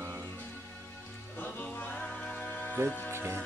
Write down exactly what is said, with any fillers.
Good kid.